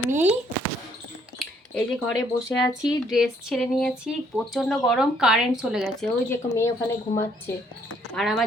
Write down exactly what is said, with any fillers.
আমি এই যে ঘরে বসে আছি, ড্রেস ছেড়ে নিয়েছি, প্রচণ্ড গরম, কারেন্ট চলে গেছে। ওই যে মেয়ে ওখানে ঘুমাচ্ছে, আর আমার